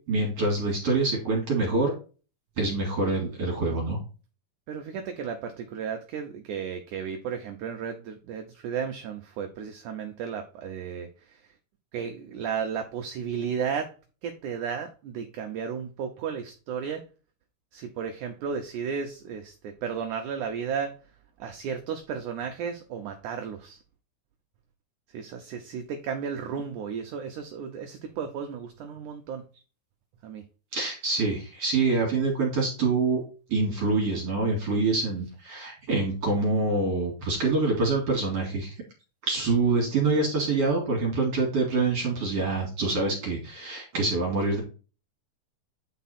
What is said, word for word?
mientras la historia se cuente mejor, es mejor el, el juego, ¿no? Pero fíjate que la particularidad que, que, que vi, por ejemplo, en Red Dead Redemption fue precisamente la, eh, que la, la posibilidad que te da de cambiar un poco la historia si, por ejemplo, decides este, perdonarle la vida a ciertos personajes o matarlos. Sí, o sea, sí, sí te cambia el rumbo y eso, eso es, ese tipo de juegos me gustan un montón a mí. Sí, sí, a fin de cuentas tú influyes, ¿no? Influyes en, en cómo, pues qué es lo que le pasa al personaje. Su destino ya está sellado, por ejemplo en Red Dead Redemption, pues ya tú sabes que, que se va a morir